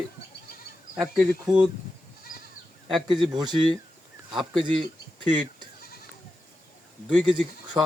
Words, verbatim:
এক কেজি খুদ, এক কেজি ভুসি, হাফ কেজি ফিট, দুই কেজি